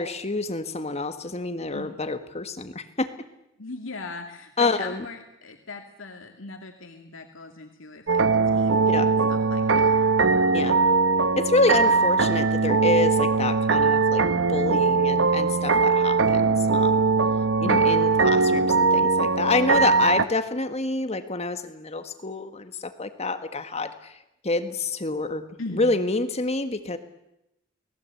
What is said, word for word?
shoes than someone else doesn't mean they're a better person. Yeah, like that um, part, that's the, another thing that goes into it, like the teasing and yeah, stuff like that. yeah. It's really unfortunate that there is like that kind of like bullying and, and stuff that happens, um, you know, in classrooms and things like that. I know that I've definitely, like when I was in middle school and stuff like that, like I had kids who were really Hmm. mean to me because